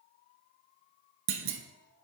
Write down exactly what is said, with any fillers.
(no speech)